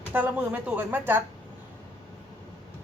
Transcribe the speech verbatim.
แต่ละมือแม่ตู่กันมาจัด